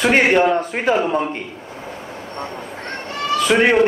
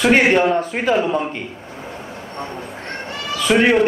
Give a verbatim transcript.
Suri dia na suita lumangki. Suri